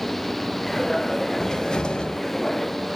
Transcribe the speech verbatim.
(no speech)